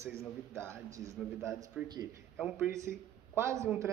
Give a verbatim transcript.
Vocês novidades, novidades porque é um piercing quase um